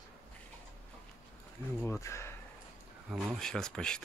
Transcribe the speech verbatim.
Вот. Оно сейчас почти